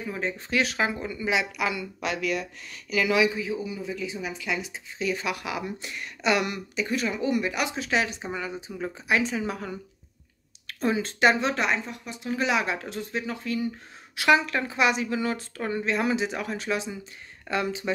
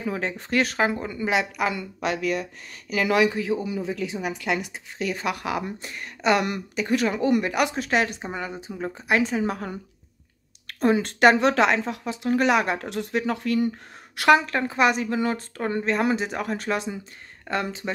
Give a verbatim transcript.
Nur der Gefrierschrank unten bleibt an, weil wir in der neuen Küche oben nur wirklich so ein ganz kleines Gefrierfach haben. Ähm, der Kühlschrank oben wird ausgestellt, das kann man also zum Glück einzeln machen. Und dann wird da einfach was drin gelagert. Also es wird noch wie ein Schrank dann quasi benutzt und wir haben uns jetzt auch entschlossen, ähm, zum Beispiel